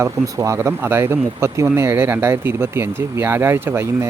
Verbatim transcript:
എല്ലാവർക്കും സ്വാഗതം. അതായത് മുപ്പത്തി ഒന്ന് ഏഴ് രണ്ടായിരത്തി ഇരുപത്തി അഞ്ച് വ്യാഴാഴ്ച വൈകുന്നേരം